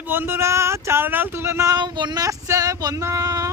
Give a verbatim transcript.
বন্ধুরা চাল ডাল তুলে নাও, বন্যা আসছে, বন্যা।